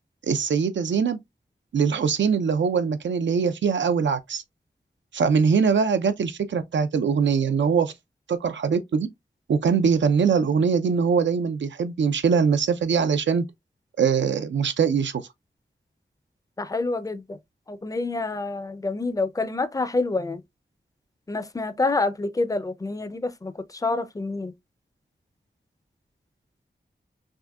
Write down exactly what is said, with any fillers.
السيدة زينب للحسين اللي هو المكان اللي هي فيها أو العكس. فمن هنا بقى جت الفكرة بتاعت الأغنية، إن هو افتكر حبيبته دي وكان بيغني لها الأغنية دي، إن هو دايما بيحب يمشي لها المسافة دي علشان آه، مشتاق يشوفها. ده حلوة جدا، أغنية جميلة وكلماتها حلوة يعني. أنا سمعتها قبل كده الأغنية دي بس ما كنتش أعرف لمين.